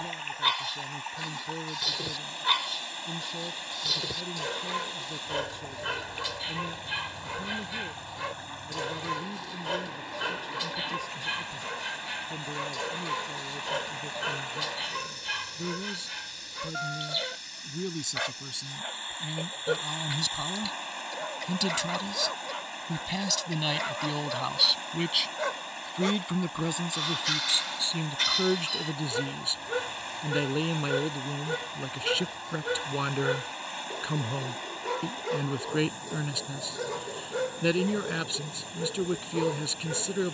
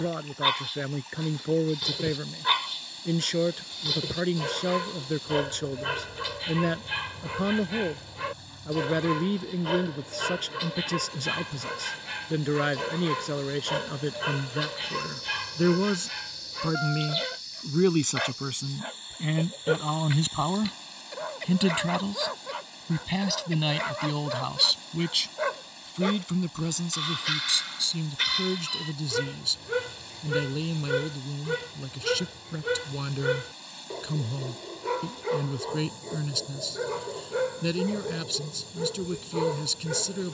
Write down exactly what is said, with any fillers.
rod without the family coming forward to favor me. In short, with a parting shove of their cold shoulders, and that, upon the whole, I would rather leave England with such impetus as I possess, than derive any acceleration of it from that quarter. There was, pardon me, really such a person, and at all in his power? Hinted Traddles. We passed the night at the old house, which, freed from the presence of the heaps, seemed purged of a disease, and I lay in my old room like a shipwrecked wanderer come home, and with great earnestness, that in your absence Mister Wickfield has considerably